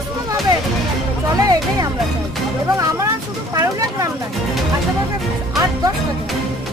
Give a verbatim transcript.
চলে এটাই আমরা চাই। এবং আমরা শুধু কারুলিয়া গ্রাম নয়, আশেপাশে আট দশটা